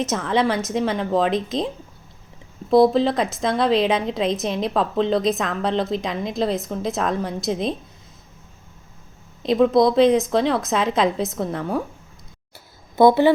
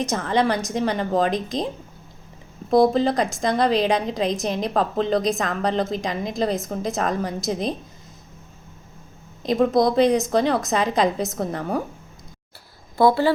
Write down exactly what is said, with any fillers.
చాలా మంచిది మన బాడీకి. పోపుల్లో ఖచ్చితంగా వేయడానికి ట్రై చేయండి. పప్పుల్లోకి, సాంబార్లోకి, వీటన్నిటిలో వేసుకుంటే చాలా మంచిది. ఇప్పుడు పోపు వేసేసుకొని ఒకసారి కలిపేసుకుందాము. పోపులో